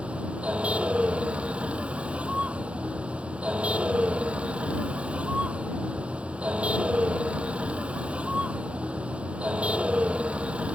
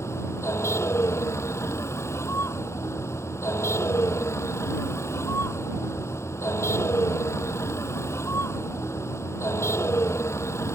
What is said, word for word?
(no speech)